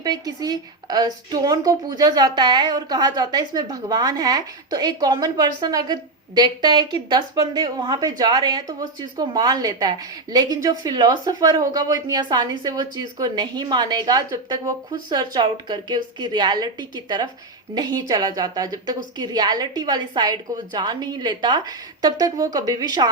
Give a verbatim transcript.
पे किसी स्टोन को पूजा जाता है और कहा जाता है इसमें भगवान है, तो एक कॉमन पर्सन अगर देखता है कि दस बंदे वहां पे जा रहे हैं तो वो उस चीज को मान लेता है। लेकिन जो फिलोसोफर होगा वो इतनी आसानी से वो चीज को नहीं मानेगा जब तक वो खुद सर्च आउट करके उसकी रियलिटी की तरफ नहीं चला जाता। जब तक उसकी रियलिटी वाली साइड को वो जान नहीं लेता तब तक वो कभी भी शांत